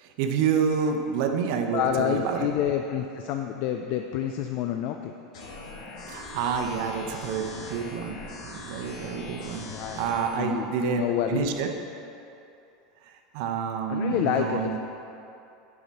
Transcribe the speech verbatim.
If you let me, I will But tell you I about see it. the Princess and the, the Princess Mononoke. Ah, yeah, that's a very good one. Very, very good one. Uh, Do I you, do you know didn't what finish is? it. I Um, really like it. no,